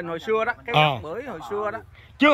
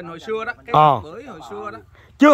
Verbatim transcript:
Hồi xưa đó, cái ờ. bưởi hồi xưa đó. Chưa